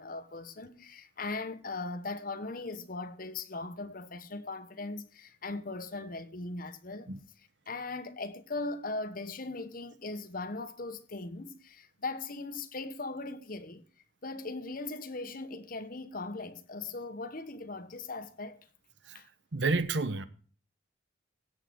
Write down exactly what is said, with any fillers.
a person, and uh, that harmony is what builds long-term professional confidence and personal well-being as well. And ethical uh, decision making is one of those things that seems straightforward in theory, but in real situation it can be complex. Uh, so what do you think about this aspect? Very true. You know.